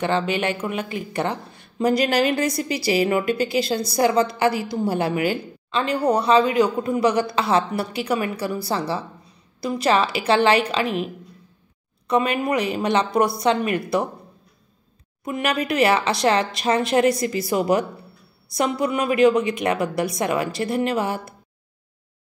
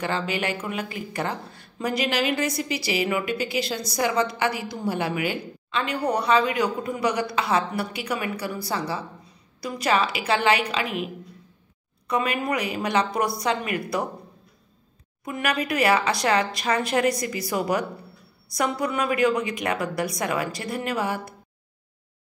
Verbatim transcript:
करा, बेल आयकॉनला क्लिक करा म्हणजे नवीन रेसिपीचे नोटिफिकेशन सर्वात आधी तुम्हाला मिळेल। आणि हो, हा व्हिडिओ कुठून बघत आहात नक्की कमेंट करून सांगा। तुमच्या एका लाईक आणि कमेंटमुळे मला प्रोत्साहन मिळतं। पुन्हा भेटूया अशा छानशा रेसिपी सोबत। संपूर्ण व्हिडिओ बघितल्याबद्दल सर्वांचे धन्यवाद।